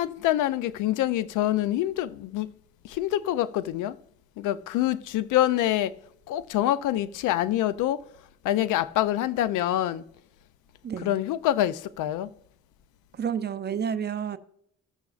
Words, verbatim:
판단하는 게 굉장히 저는 힘들, 힘들 것 같거든요. 그러니까 그 주변에 꼭 정확한 위치 아니어도 만약에 압박을 한다면 네. 그런 효과가 있을까요? 그럼요. 왜냐하면